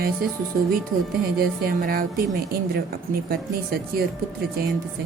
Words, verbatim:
ऐसे सुशोभित होते हैं जैसे अमरावती में इंद्र अपनी पत्नी सची और पुत्र जयंत से